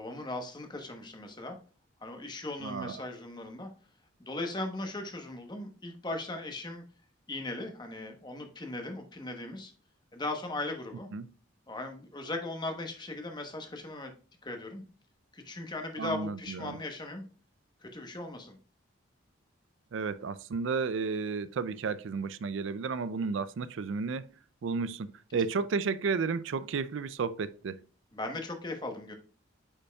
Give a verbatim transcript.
Babamın rahatsızlığını kaçırmıştım mesela. Hani o iş yoğunluğunun Ha. mesaj durumlarında. Dolayısıyla ben buna şöyle çözüm buldum. İlk baştan eşim iğneli. Hani onu pinledim. O pinlediğimiz. E, Daha sonra aile Hı grubu. hı. Yani özellikle onlardan hiçbir şekilde mesaj kaçırmamaya dikkat ediyorum. Ki Çünkü hani bir daha bu Anladım. pişmanlığı yaşamayayım. Kötü bir şey olmasın. Evet, aslında, eee, tabii ki herkesin başına gelebilir ama bunun da aslında çözümünü bulmuşsun. Eee, çok Kesinlikle. teşekkür ederim. Çok keyifli bir sohbetti. Ben de çok keyif aldım. Gö-